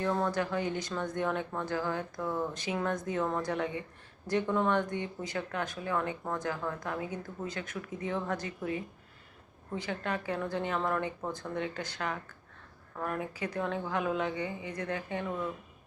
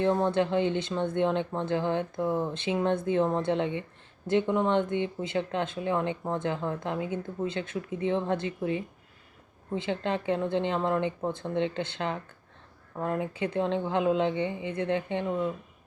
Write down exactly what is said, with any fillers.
দিয়েও মজা হয়, ইলিশ মাছ দিয়ে অনেক মজা হয়, তো শিং মাছ দিয়েও মজা লাগে। যে কোনো মাছ দিয়ে পুঁই শাকটা আসলে অনেক মজা হয়। তো আমি কিন্তু পুঁই শাক শুটকি দিয়েও ভাজি করি। পুঁই শাকটা কেন জানি আমার অনেক পছন্দের একটা শাক, আমার অনেক খেতে অনেক ভালো লাগে। এই যে দেখেন ও